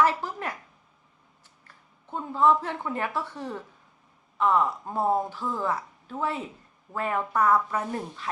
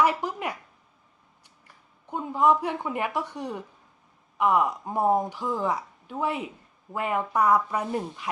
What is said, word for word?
ได้ปุ๊บเนี่ยคุณพ่อเพื่อนคนนี้ก็คือเอ่อมองเธออะด้วยแววตาประหนึ่ง